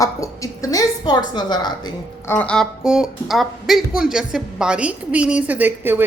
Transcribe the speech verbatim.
आपको इतने स्पॉट्स नज़र आते हैं और आपको आप बिल्कुल जैसे बारीक बीनी से देखते हुए